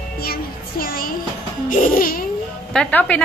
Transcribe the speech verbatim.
ยังเฉยแต่ต้องเป็น